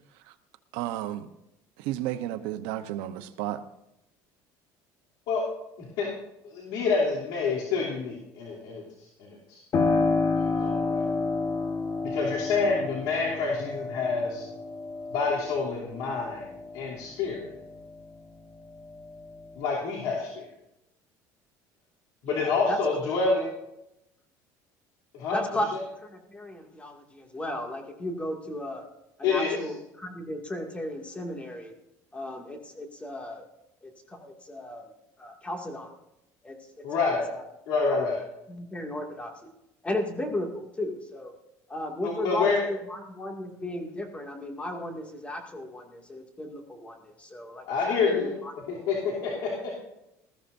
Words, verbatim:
um, he's making up his doctrine on the spot. Well, be that as it may, it's still unique in, in its in its in its own right. Because you're saying the man Christ Jesus has body, soul, and mind and spirit, like we have spirit. But then also that's dwelling. Huh? That's classic Trinitarian theology as well. Like if you go to a an it actual is. Trinitarian seminary, um, it's it's uh it's it's uh, uh Chalcedon. It's, it's right. It's, uh, right, right, right. Trinitarian orthodoxy, and it's biblical too. So um, with but, regard but to my oneness being different, I mean my oneness is actual oneness and it's biblical oneness. So like I hear you.